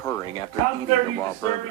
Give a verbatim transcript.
purring after eating the raw burger.